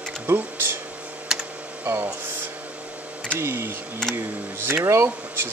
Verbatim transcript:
boot of D U zero, which is